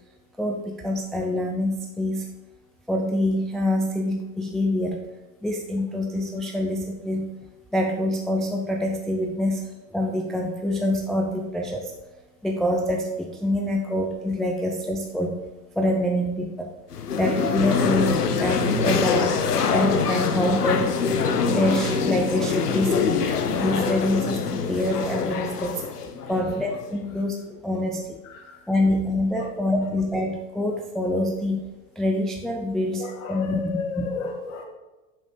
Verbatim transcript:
Court becomes a learning space for the uh, civic behavior. This improves the social discipline. That rules also protects the witness from the confusions or the pressures because that speaking in a court is like a stressful for a many people. That fear is and the when and how they like they should be speak. This reduces the fear and respects. Confidence improves honesty. And the another point is that code follows the traditional builds